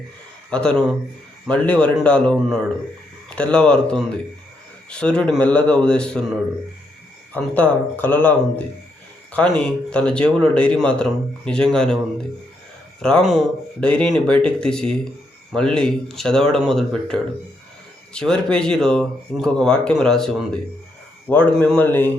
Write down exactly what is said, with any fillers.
అతను మళ్ళీ వరండాలో ఉన్నాడు. తెల్లవారుతుంది. సూర్యుడు మెల్లగా ఉదయిస్తున్నాడు. అంతా కలలా ఉంది. కానీ తన జేబులో డైరీ మాత్రం నిజంగానే ఉంది. రాము డైరీని బయటకు తీసి మళ్ళీ చదవడం మొదలుపెట్టాడు. చివరి పేజీలో ఇంకొక వాక్యం రాసి ఉంది. వాడు మిమ్మల్ని